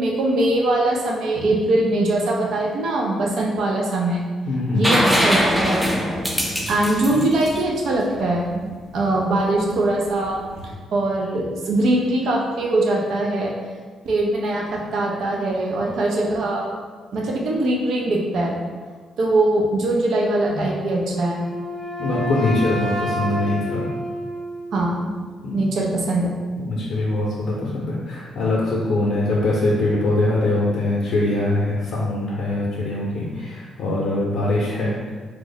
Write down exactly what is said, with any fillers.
मेरे को मई वाला समय, अप्रैल में जो ऐसा बताया था ना बसंत वाला समय, ये अच्छा लगता है। एंड जून जुलाई की अच्छा लगता है, आ, बारिश थोड़ा सा और ग्रीनरी काफ़ी हो जाता है, पेड़ में नया पत्ता आता है और हर जगह मतलब एकदम ग्रीन ग्रीन दिखता है, तो वो जून जुलाई वाला टाइम भी अच्छा है। आपको नेचर बहुत पसंद है? हाँ, नेचर पसंद है, मुझे भी बहुत ज़्यादा पसंद है। अलग सुकून है जब ऐसे पेड़ पौधे हरे होते हैं, चिड़िया है, साउंड है चिड़ियों की, और बारिश है।